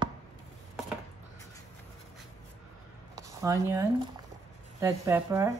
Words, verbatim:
onion, red pepper,